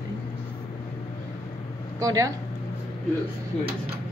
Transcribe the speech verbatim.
Go down? Yes, please.